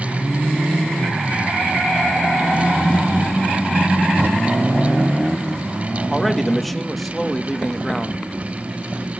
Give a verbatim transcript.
Already the machine was slowly leaving the ground.